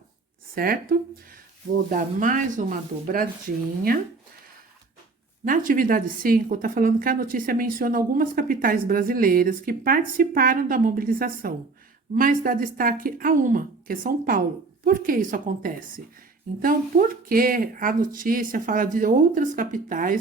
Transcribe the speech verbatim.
certo? Vou dar mais uma dobradinha. Na atividade cinco, tá falando que a notícia menciona algumas capitais brasileiras que participaram da mobilização, mas dá destaque a uma, que é São Paulo. Por que isso acontece? Então, por que a notícia fala de outras capitais